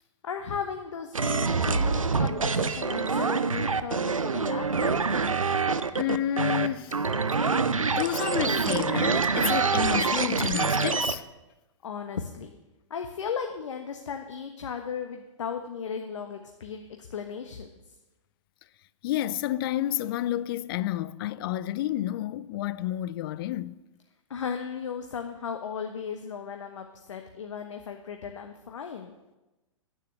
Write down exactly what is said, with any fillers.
Or having those Mm, those are my favorite. It's like emotional gymnastics. Honestly, I feel like we understand each other without needing long expe- explanations. Yes, sometimes one look is enough. I already know what mood you're in. And you somehow always know when I'm upset, even if I pretend I'm fine.